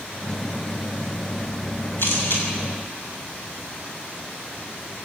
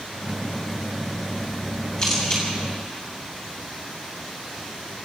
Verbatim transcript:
(no speech)